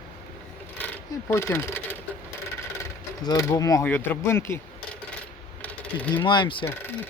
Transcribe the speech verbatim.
І потім за допомогою драбинки піднімаємося і